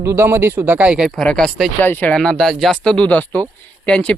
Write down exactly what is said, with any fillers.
दुधामध्ये सुद्धा काही काही फरक असतात. ज्या शेळ्यांना जास्त दूध असतो त्यांची